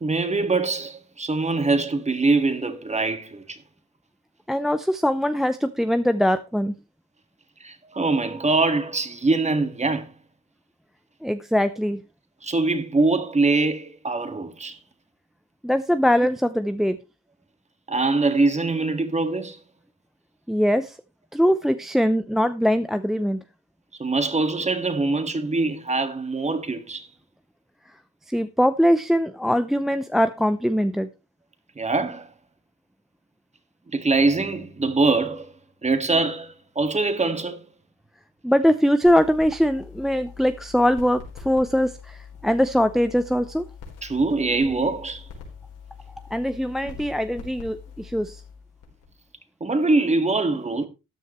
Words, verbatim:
Maybe, but s- someone has to believe in the bright future. And also, someone has to prevent the dark one. Oh my god, it's yin and yang. Exactly. So we both play our roles. That's the balance of the debate. And the reason humanity progress? Yes, through friction, not blind agreement. So Musk also said that humans should be have more kids. See, population arguments are complemented. Yeah, declining the birth rates are also a concern. But the future automation may like solve workforces and the shortages also, True, A I works. and the humanity identity u- issues. Human will evolve role.